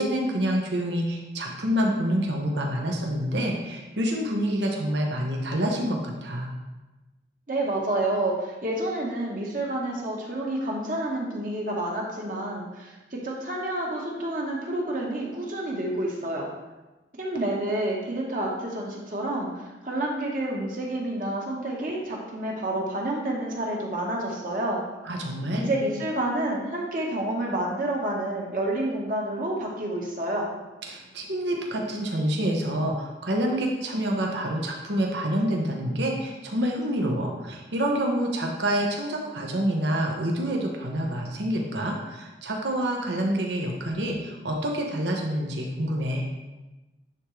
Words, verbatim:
는 그냥 조용히 작품만 보는 경우가 많았었는데 요즘 분위기가 정말 많이 달라진 것 같아. 네, 맞아요. 예전에는 미술관에서 조용히 감상하는 분위기가 많았지만 직접 참여하고 소통하는 프로그램이 꾸준히 늘고 있어요. 팀 랩의 디지털 아트 전시처럼 관람객의 움직임이나 선택이 작품에 바로 반영되는 사례도 많아졌어요. 아, 정말? 이제 미술관은 함께 경험을 만들어가는 열린 공간으로 바뀌고 있어요. 팀립 같은 전시에서 관람객 참여가 바로 작품에 반영된다는 게 정말 흥미로워. 이런 경우 작가의 창작 과정이나 의도에도 변화가 생길까? 작가와 관람객의 역할이 어떻게 달라졌는지 궁금해.